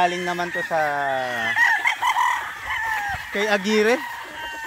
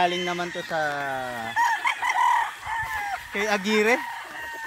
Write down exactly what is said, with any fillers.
Galing naman to sa kay Aguirre.